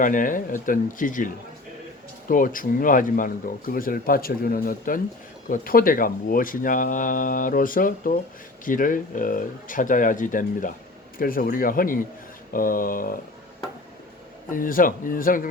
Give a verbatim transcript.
간의 어떤 기질도 중요하지만도 그것을 받쳐주는 어떤 그 토대가 무엇이냐로서 또 길을 어, 찾아야지 됩니다. 그래서 우리가 흔히 어, 인성, 인성